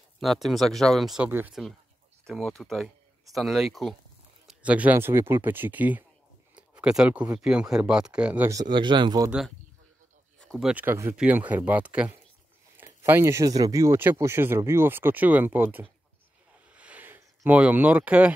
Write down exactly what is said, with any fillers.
Na tym zagrzałem sobie, w tym, w tym o tutaj Stanleyku, zagrzałem sobie pulpeciki. W ketelku wypiłem herbatkę, zagrzałem wodę. W kubeczkach wypiłem herbatkę. Fajnie się zrobiło, ciepło się zrobiło. Wskoczyłem pod moją norkę.